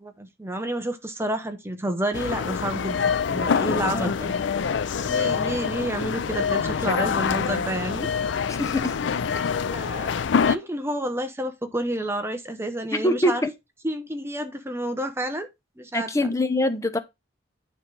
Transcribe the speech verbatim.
أنا عمري ما شُفته الصراحة، أنتِ بتهزري؟ لأ ده صعب جدًا، إيه اللي عمله؟ ليه ليه ليه يعملوا كده بجد شكله عبث بالمنظر ده يعني؟ يمكن هو والله السبب في كرهي للعرايس أساسًا يعني مش عارفة، يمكن ليه يد في الموضوع فعلًا، مش أكيد عارفة. ليه يد ط